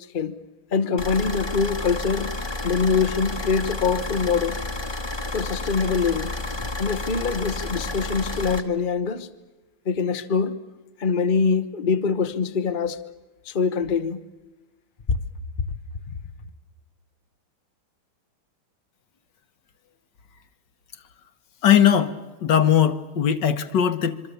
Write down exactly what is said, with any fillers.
scale, and combining the two culture and innovation creates a powerful model for sustainable living. And I feel like this discussion still has many angles we can explore and many deeper questions we can ask. So we continue. I know the more we explore the